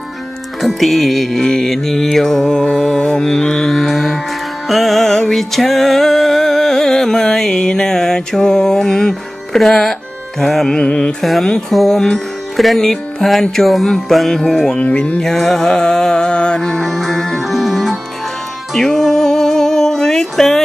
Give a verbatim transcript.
tiนิยมอวิชชาไม่น่าชมพระธรรมคำคมพระนิพพานชมปังห่วงวิญญาณอยู่หรือตาย